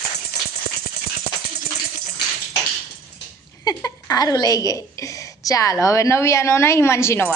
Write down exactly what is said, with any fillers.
સારું લઈ ગઈ. ચાલો હવે નવ્યાનો નહીં, હિમાંશીનો